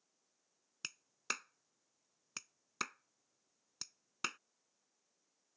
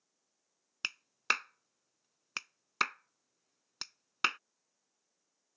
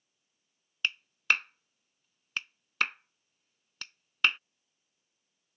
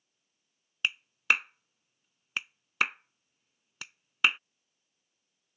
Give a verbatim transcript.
(no speech)